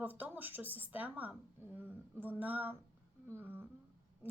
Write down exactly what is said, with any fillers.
В тому, що система, вона